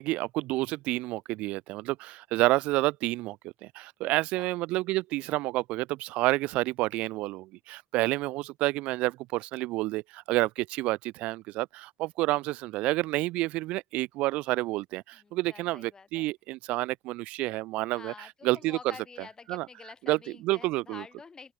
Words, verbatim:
कि आपको दो से तीन मौके दिए जाते हैं, मतलब ज़्यादा से ज़्यादा तीन मौके होते हैं। तो ऐसे में मतलब कि जब तीसरा मौका आपको आएगा तब सारे की सारी पार्टियाँ इन्वॉल्व होंगी। पहले में हो सकता है कि मैनेजर आपको पर्सनली बोल दे, अगर आपकी अच्छी बातचीत है उनके साथ, वो आपको आराम से समझा जाए। अगर नहीं भी है फिर भी ना एक बार तो सारे बोलते हैं। क्योंकि देखिए ना, सही बात व्यक्ति है। इंसान एक मनुष्य है, मानव है, हाँ, तो उसे गलती तो कर मौका सकता दिया है। था कि है ना? अपनी गलतफ़हमी गलती बिल्कुल, बिल्कुल, सँभाल बिल्कुल। लो, नहीं